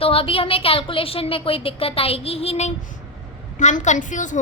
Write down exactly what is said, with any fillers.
तो अभी हमें कैलकुलेशन में कोई दिक्कत आएगी ही नहीं, हम कंफ्यूज